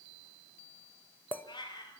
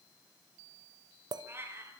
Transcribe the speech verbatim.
(no speech)